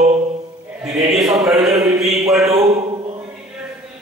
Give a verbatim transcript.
the radius of curvature will be equal to